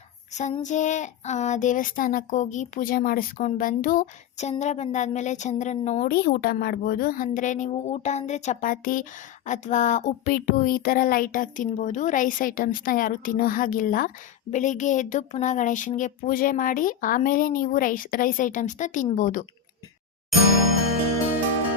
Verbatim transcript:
ಸಂಜೆ ದೇವಸ್ಥಾನಕ್ಕೆ ಹೋಗಿ ಪೂಜೆ ಮಾಡಿಸ್ಕೊಂಡು ಬಂದು ಚಂದ್ರ ಬಂದಾದಮೇಲೆ ಚಂದ್ರನ ನೋಡಿ ಊಟ ಮಾಡ್ಬೋದು. ಅಂದರೆ ನೀವು ಊಟ ಅಂದರೆ ಚಪಾತಿ ಅಥವಾ ಉಪ್ಪಿಟ್ಟು ಈ ಥರ ಲೈಟಾಗಿ ತಿನ್ಬೋದು. ರೈಸ್ ಐಟಮ್ಸ್ನ ಯಾರೂ ತಿನ್ನೋ ಹಾಗಿಲ್ಲ. ಬೆಳಿಗ್ಗೆ ಎದ್ದು ಪುನಃ ಗಣೇಶನಿಗೆ ಪೂಜೆ ಮಾಡಿ ಆಮೇಲೆ ನೀವು ರೈಸ್ ರೈಸ್ ಐಟಮ್ಸ್ನ ತಿನ್ಬೋದು.